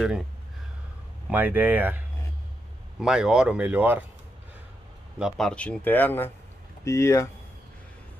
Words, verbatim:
terem uma ideia maior ou melhor da parte interna, pia,